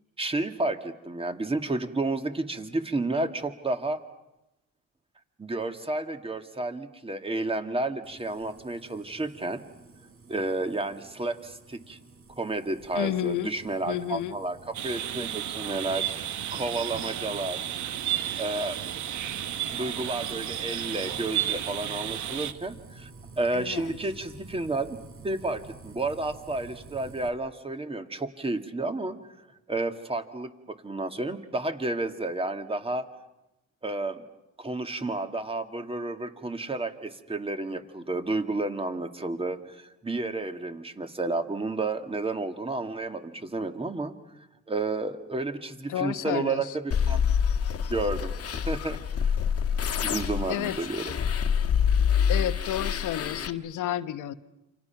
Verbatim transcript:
Şeyi fark ettim ya, bizim çocukluğumuzdaki çizgi filmler çok daha görsel ve görsellikle, eylemlerle bir şey anlatmaya çalışırken e, yani slapstick komedi Hı tarzı hı. Hı düşmeler, hı. kalkmalar, kafa esine geçirmeler, kovalamacalar, e, duygular böyle elle, gözle falan anlatılırken e, şimdiki Evet. çizgi filmlerde şeyi fark ettim. Bu arada asla eleştirel bir yerden söylemiyorum. Çok keyifli ama e, farklılık bakımından söylüyorum. Daha geveze yani daha e, konuşma, daha vır vır vır vır konuşarak esprilerin yapıldığı, duyguların anlatıldığı bir yere evrilmiş mesela. Bunun da neden olduğunu anlayamadım, çözemedim ama e, öyle bir çizgi Doğru filmsel olarak da söylüyorsun. bir fark gördüm. Uzun zamandır Evet. görüyorum. Evet, doğru söylüyorsun. Güzel bir gö